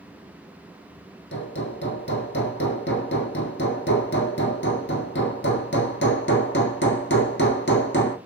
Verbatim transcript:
(no speech)